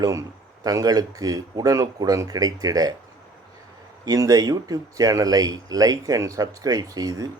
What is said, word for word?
தங்களுக்கு உடனுக்குடன் கிடைத்திட இந்த யூடியூப் சேனலை லைக் அண்ட் சப்ஸ்கிரைப் செய்து